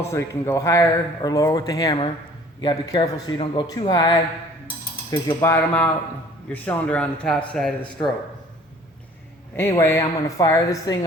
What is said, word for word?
so you can go higher or lower with the hammer. You gotta be careful so you don't go too high, because you'll bottom out your cylinder on the top side of the stroke. Anyway, I'm gonna fire this thing